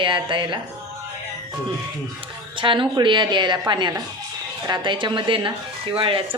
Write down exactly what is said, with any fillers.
आता याला छान उकळी आली याला पाण्याला. तर आता याच्यामध्ये ना ही वाळल्याचं